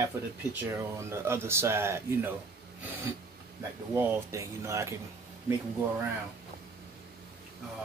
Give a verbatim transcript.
half of the picture on the other side, you know, like the wall thing, you know, I can make them go around. Uh,